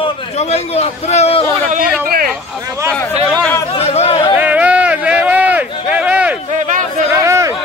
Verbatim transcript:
Yo vengo a tres horas de aquí a, a, a, a, se va, se va, se va, se va, se va, se va, se va.